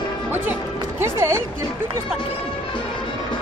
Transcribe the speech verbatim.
Oye, ¿qué es de él? Que el tuyo está aquí.